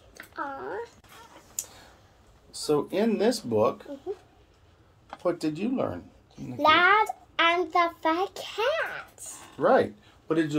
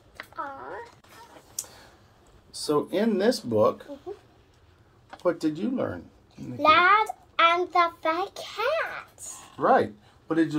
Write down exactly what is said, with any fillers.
Aww. So in this book, mm-hmm. what did you learn? Lad and the fat cat. Right. What did you